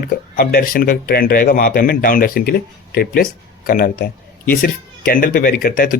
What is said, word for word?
Up direction का trend रहेगा वहाँ पे हमें डाउन डायरेक्शन के लिए ट्रेड प्लेस करना रहता है। ये सिर्फ कैंडल पे वेरी करता है, तो